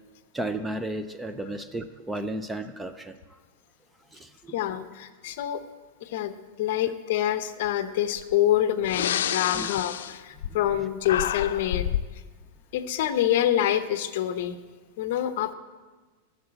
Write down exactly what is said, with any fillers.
child marriage, uh, domestic violence, and corruption. Yeah, so yeah, like there's uh, this old man Raghav from Jaisalmer. It's a real life story. You know, a